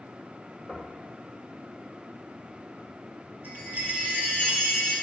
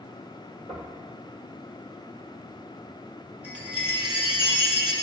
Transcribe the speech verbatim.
(no speech)